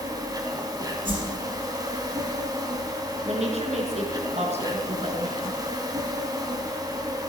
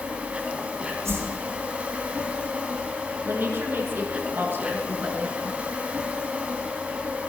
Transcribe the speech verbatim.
The nature makes it possible to